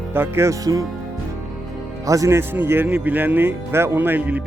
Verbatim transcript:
Dakika Su'nun hazinesinin yerini bileni ve onunla ilgili